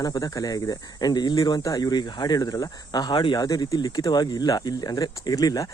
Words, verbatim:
ಜಾನಪದ ಕಲೆ ಆಗಿದೆ. ಅಂಡ್ ಇಲ್ಲಿರುವಂತಹ ಇವರು ಈಗ ಹಾಡು ಹೇಳಿದ್ರಲ್ಲ, ಆ ಹಾಡು ಯಾವುದೇ ರೀತಿ ಲಿಖಿತವಾಗಿ ಇಲ್ಲ ಇಲ್ಲಿ, ಅಂದ್ರೆ ಇರ್ಲಿಲ್ಲ.